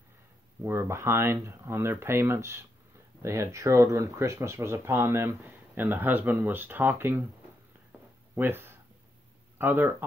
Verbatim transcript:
were behind on their payments. They had children. Christmas was upon them. And the husband was talking with other